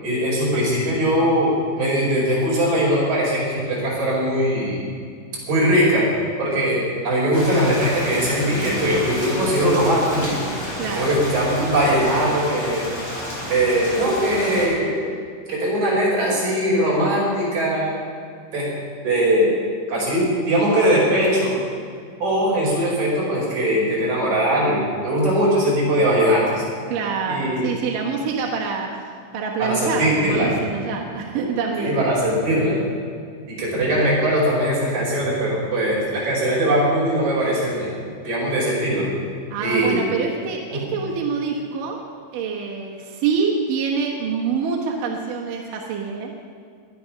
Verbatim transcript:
Y en su principio yo me intenté escucharla y no me parecía que sus letras fueran muy, muy ricas, porque a mí me gustan las letras que tienen sentimiento y yo, yo considero romántico. Creo que escuchar un vallenato, eh, creo que, que tengo una letra así romántica, de, de, así, digamos que de despecho, o en su defecto, pues que intente enamorar a alguien. Me gusta mucho ese tipo de vallenatos. Claro, y, sí, sí, la música para, para planchar. Para sentirla. También. Y para sentirla. Y que traigan recuerdos también esas canciones, pero pues las canciones de Bad Bunny no me parecen, digamos, de ese estilo. Ah, y, bueno, pero este, este último disco eh, sí tiene muchas canciones así, ¿eh?